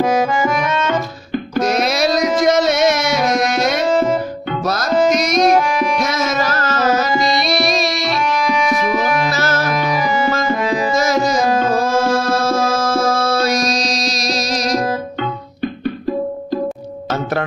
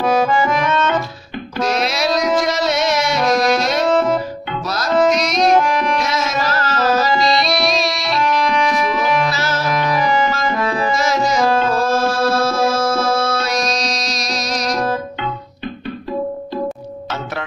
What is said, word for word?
तेल जले बाती ठहरानी सोना मंदिर होई। अंतरा